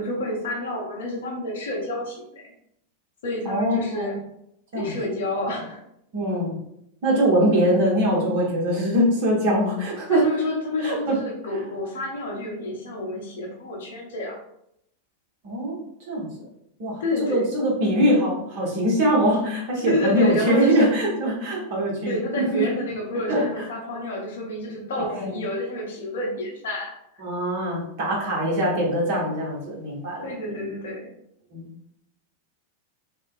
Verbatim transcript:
是会撒尿嘛，那是他们的社交行为，所以他们就哦，是得这样子。社交啊。嗯，那就闻别人的尿就会觉得是社交吗？对，他们说他们说就是狗狗撒尿就有点像我们写朋友圈这样。哦，这样子，哇，这个对对。这个比喻好好形象哦，他写朋友对对对，然后圈，就是就好有对，趣。他在别人的那个朋友圈上撒泡尿，就说明这是到此一游，在下面评论点赞。啊，打卡一下，点个赞这样子，明白了。对对对对对。嗯。